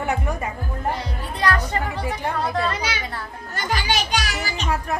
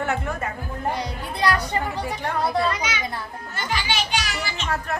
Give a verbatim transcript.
লাগলো দেখো বললাম দিদির আসলে দেখলাম মাত্র